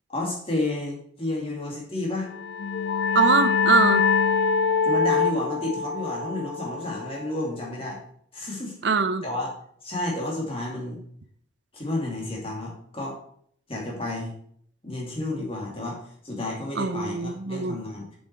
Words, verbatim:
ออสเตรเลียยูนิเวอร์ซิตี้ป่ะอ๋อเออแต่มันดังอยู่อ่ะมันติดท็อปอยู่อ่ะท็อปหนึ่งท็อปสองท็อปสามอะไรไม่รู้ผมจำไม่ได้อ่าแต่ว่าใช่แต่ว่าสุดท้ายมันคิดว่าไหนๆเสียตังค์แล้วก็อยากจะไปเรียนที่นู่นดีกว่า แต่ว่าสุดท้ายก็ไม่ได้ไปก็เลือกทำงาน